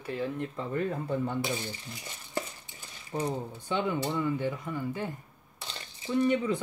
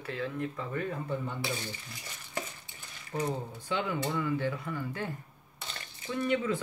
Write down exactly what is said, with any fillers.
이렇게 연잎밥을 한번 만들어 보겠습니다. 뭐 쌀은 원하는 대로 하는데 꾼잎으로